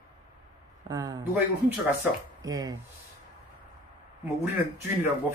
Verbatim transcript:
아. 누가 이걸 훔쳐갔어. 예. 뭐 우리는 주인이라고 못